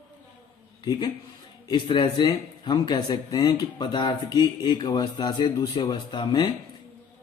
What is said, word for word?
ठीक है। इस तरह से हम कह सकते हैं कि पदार्थ की एक अवस्था से दूसरी अवस्था में